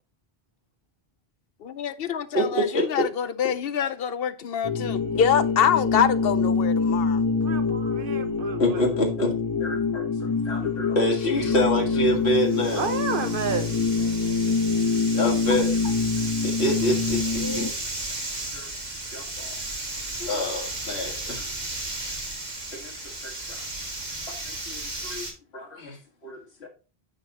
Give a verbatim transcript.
Yeah, you don't tell us. You gotta go to bed. You gotta go to work tomorrow too. Yep, I don't gotta go nowhere tomorrow. And she sound like she in bed now. I am in bed. I bet. Oh man.